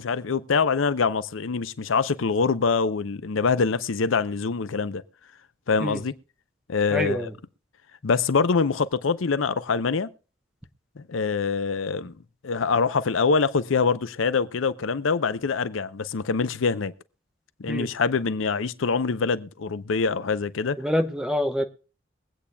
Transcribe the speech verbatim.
مش عارف ايه وبتاع، وبعدين ارجع مصر لاني مش مش عاشق الغربه وان بهدل نفسي زياده عن اللزوم والكلام ده. فاهم امم. قصدي؟ آه. ايوه. بس برضو من مخططاتي ان انا اروح المانيا. آه. اروحها في الاول اخد فيها برضو شهاده وكده والكلام ده، وبعد كده ارجع بس ما كملش فيها هناك، لاني مش امم. حابب اني اعيش طول عمري في بلد اوروبيه او حاجه زي كده. بلد اه غير.